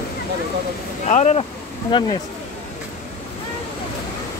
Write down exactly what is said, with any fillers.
Ahora no, hanggang next.